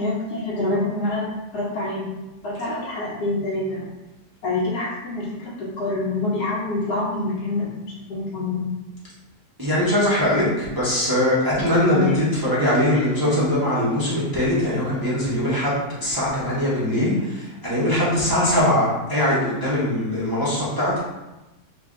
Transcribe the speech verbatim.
حاجات كتير ضربتني بقى، اتفرجت عليه، اتفرجت على أول حلقتين تلاتة. بعد كده حسيت إن الفكرة بتتكرر، إن هما بيحاولوا يطلعوا من المكان ده مش عارفين يطلعوا منه. يعني مش عايز احرق لك، بس آه، اتمنى ان انت تتفرجي عليه. المسلسل ده مع الموسم الثالث، يعني هو كان بينزل يوم الاحد الساعه تمانية بالليل. انا يوم الاحد الساعه سبعة قاعد قدام المنصه بتاعتي